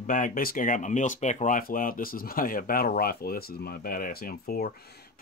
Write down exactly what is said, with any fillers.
Bag. Basically, I got my mil-spec rifle out. This is my uh, battle rifle. This is my badass M four.